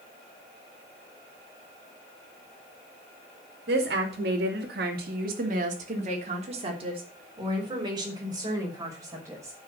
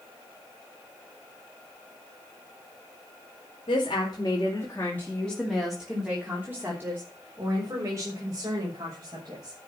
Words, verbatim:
This act made it a crime to use the mails to convey contraceptives or information concerning contraceptives.